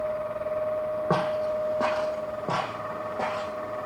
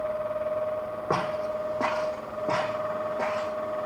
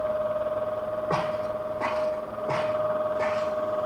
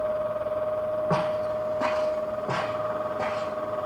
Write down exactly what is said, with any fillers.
(no speech)